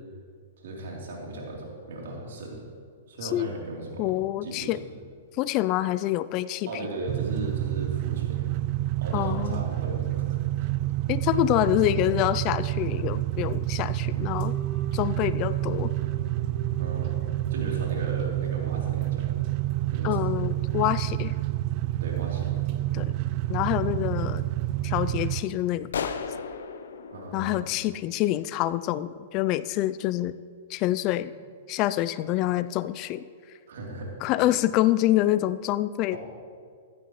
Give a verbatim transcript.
就是看山，我讲那种没有到很深的，所以好像是也没有什么浮潜，建议。浮潜吗？还是有背气哦，对瓶？对对，这是这是浮潜，好像还差哦，不多。诶，差不多啊，只是一个是要下去，一个不用下去，然后装备比较多。嗯，就你会穿那个那个袜子，那个叫那个叫什么？嗯，蛙鞋，对，蛙鞋。对，然后还有那个调节器，就是那个管子，然后还有嗯，气瓶，气瓶超重的，就每次就是潜水下水前都像在重训，快二十公斤的那种装备，哦，